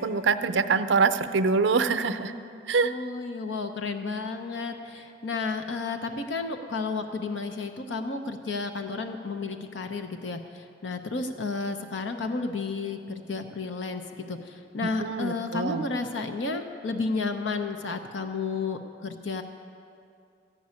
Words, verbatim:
Pun bukan kerja kantoran seperti dulu. Oh ya, wow keren banget. Nah, eee, tapi kan kalau waktu di Malaysia itu kamu kerja kantoran memiliki karir gitu ya. Nah terus, eee, sekarang kamu lebih kerja freelance gitu. Nah, Mhm, eee, kamu betul. ngerasanya lebih nyaman saat kamu kerja